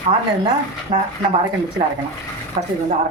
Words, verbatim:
ஆறில் இருந்தால் நான் நம்ம அரை கண்டு மிக்சியில் அரைக்கலாம். ஃபஸ்ட்டு இது வந்து அரை